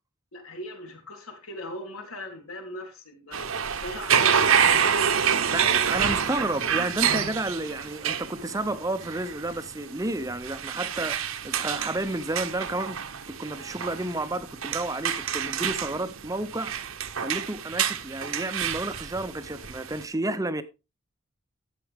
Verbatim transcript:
لا هي مش القصه في كده، هو مثلا ده منفسن ده انا مستغرب يعني. ده انت يا جدع يعني انت كنت سبب اه في الرزق ده، بس ليه يعني؟ ده احنا حتى حبايب من زمان. ده انا كمان كنا في الشغل قديم مع بعض، كنت بروق عليه، كنت مديله ثغرات موقع خليته انا اسف يعني يعمل مبالغ في الشهر ما كانش ما كانش يحلم